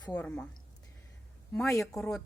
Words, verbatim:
форма. Має коротке